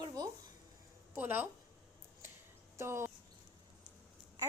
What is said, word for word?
করব পোলাও। তো